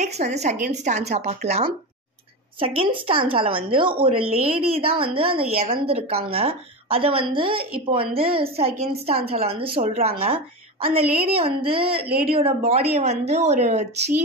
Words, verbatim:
Next வந்து second stanza பார்க்கலாம். Second ஸ்டான்ஸால வந்து ஒரு லேடி தான் வந்து அந்த இறந்துருக்காங்க. அதை வந்து இப்போ வந்து செகண்ட் ஸ்டான்ஸால வந்து சொல்கிறாங்க. அந்த லேடியை வந்து லேடியோட பாடியை வந்து ஒரு சீப்